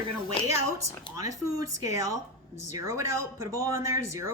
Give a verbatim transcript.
You're gonna weigh out on a food scale, zero it out, put a bowl on there, zero